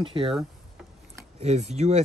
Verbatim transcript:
Here is U S